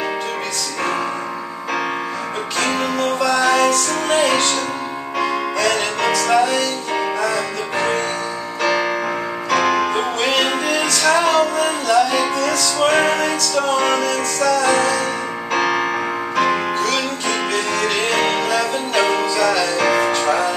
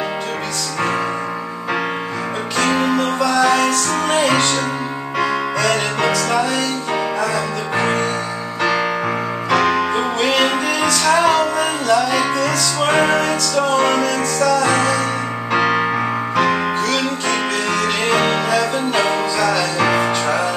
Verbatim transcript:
to be seen. A kingdom of isolation, and it looks like I'm the queen. The wind is howling like a swirling storm inside. Couldn't keep it in, heaven knows I've tried.